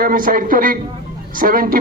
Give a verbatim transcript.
আগামী ষাট তারিখ সেভেন্টি